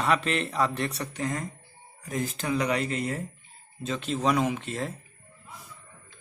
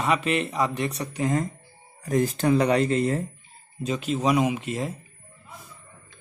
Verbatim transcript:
यहाँ पे आप देख सकते हैं रेजिस्टेंस लगाई गई है जो कि वन ओम की है।